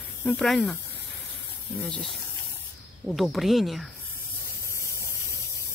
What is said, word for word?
Ну, правильно. У меня здесь удобрение.